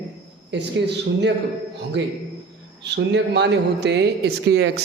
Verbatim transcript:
इसके शून्यक होंगे। शून्यक माने होते हैं इसके एक्स